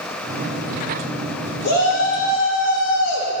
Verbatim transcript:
(no speech)